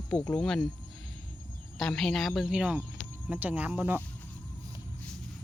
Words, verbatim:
ปลูกลงกันตามให้น้าเบิ่งพี่น้องมันจะงามบ่เนาะ